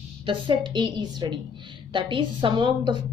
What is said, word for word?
The set A is ready. That is, some of the